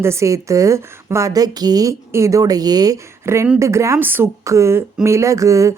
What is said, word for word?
இதை சேர்த்து வதக்கி இதோடையே ரெண்டு கிராம் சுக்கு, மிளகு,